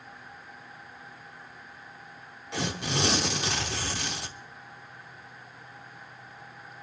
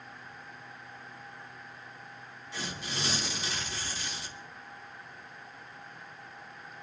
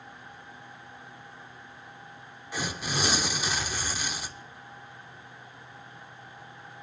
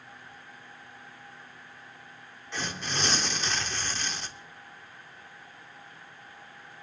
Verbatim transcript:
(no speech)